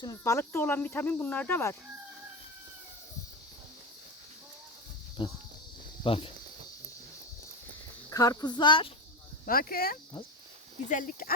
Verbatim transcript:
Balıkta olan vitamin bunlarda var. Bak. Bak. Karpuzlar. Bakın. Güzellik.